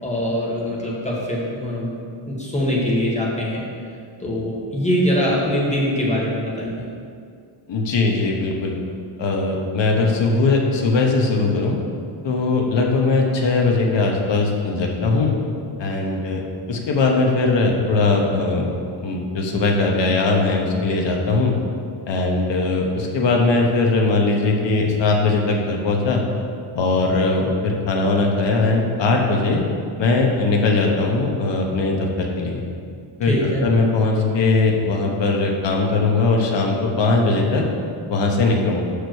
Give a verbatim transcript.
और मतलब कब फिर अ, सोने के लिए जाते हैं? तो ये ज़रा अपने दिन के बारे में बताइए। जी, जी, बिल्कुल। अ, मैं अगर सुबह सुबह से शुरू करूँ, तो लगभग मैं छह बजे के आस-पास जगता हूँ एंड उसके बाद में फिर थोड़ा अ, उम, जो सुबह का व्यायाम है, उसके लिए जाता हूँ एंड उसके बाद मैं फिर मान लीजिए कि सात बजे तक घर पहुँचा और फिर खाना-वाना खाया एंड आठ बजे मैं निकल जाता हूँ अ, अपने दफ़्तर के लिए। फिर ठीक है। दफ़्तर में पहुँच के वहाँ पर काम करूँगा और शाम को पाँच बजे तक वहाँ से निकलूँगा।